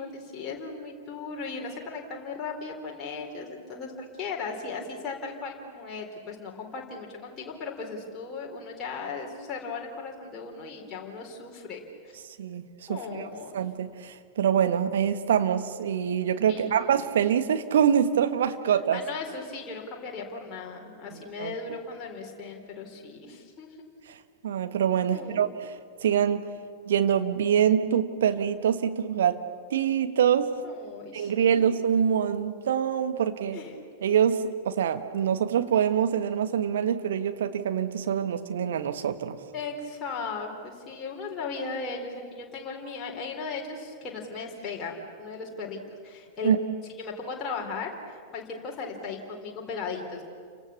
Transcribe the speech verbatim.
porque sí, eso es muy duro y uno se conecta muy rápido con ellos, entonces cualquiera, así, así sea tal cual como él, que pues no compartí mucho contigo, pero pues estuvo, uno ya eso se roba el corazón de uno y ya uno sufre. Sí, sufrí Oh, bastante. Pero bueno, ahí estamos. Y yo creo que sí. ambas felices con nuestras Ah, no, mascotas. eso sí, yo no cambiaría por nada. Así me dé duro cuando no estén, pero sí. Ay, pero bueno, espero Oh, sigan yendo bien tus perritos y tus gatitos. ay, Engríelos un sí. montón porque ellos, o sea, nosotros podemos tener más animales, pero ellos prácticamente solo nos tienen a nosotros. Exacto, sí, uno es la vida de ellos. Aquí yo tengo el mío. Hay, hay uno de ellos que no se me despega, uno de los perritos. Él, si yo me pongo a trabajar, cualquier cosa, él está ahí conmigo pegaditos.